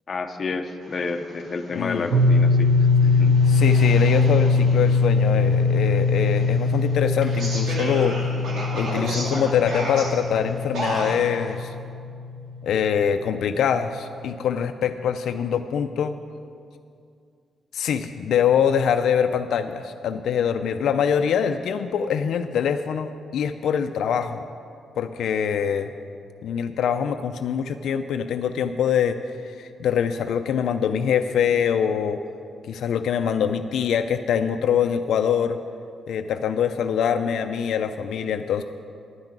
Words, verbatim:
Así es, de- es el tema de la rutina, sí. Sí, sí, he leído sobre el ciclo del sueño. Eh, eh, eh, es bastante interesante. Incluso lo, lo utilizan como terapia para tratar enfermedades eh, complicadas. Y con respecto al segundo punto, sí, debo dejar de ver pantallas antes de dormir. La mayoría del tiempo es en el teléfono y es por el trabajo, porque en el trabajo me consume mucho tiempo y no tengo tiempo de, de revisar lo que me mandó mi jefe o quizás lo que me mandó mi tía que está en otro en Ecuador, eh, tratando de saludarme a mí y a la familia. Entonces,